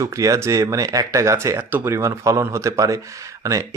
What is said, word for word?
শুকরিয়া যে মানে একটা গাছে এত পরিমাণ ফলন হতে পারে, মানে